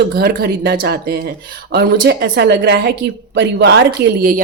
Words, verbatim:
घर खरीदना चाहते हैं और मुझे ऐसा लग रहा है कि परिवार के लिए